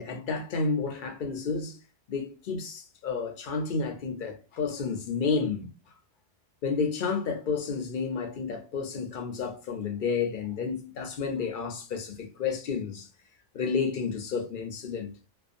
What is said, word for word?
At that time, what happens is they keep uh, chanting, I think, that person's name. When they chant that person's name, I think that person comes up from the dead, and then that's when they ask specific questions relating to certain incident.